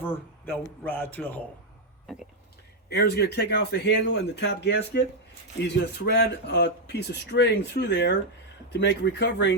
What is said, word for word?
the rod through the hole. Okay. Aaron's going to take off the handle and the top gasket. He's going to thread a piece of string through there to make recovering